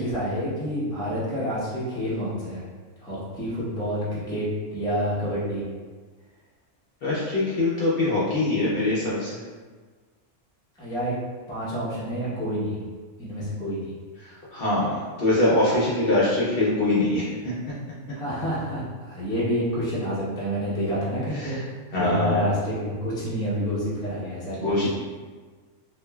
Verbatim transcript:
जाहिर है कि भारत का राष्ट्रीय खेल कौन सा है? हॉकी, फुटबॉल, क्रिकेट या कबड्डी? राष्ट्रीय खेल तो अभी हॉकी ही है मेरे हिसाब से। यार एक पांच ऑप्शन है या कोई नहीं, इनमें से कोई नहीं? हाँ, तो वैसे ऑफिशियली राष्ट्रीय खेल कोई नहीं है। ये भी एक क्वेश्चन आ सकता है, मैंने देखा था ना कहीं पे कि हमारा हाँ, राष्ट्रीय खेल कुछ नहीं है, अभी घोषित करा गया है सरकार घोष ने।